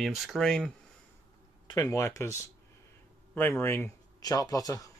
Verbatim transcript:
Medium screen, twin wipers, Raymarine chart plotter.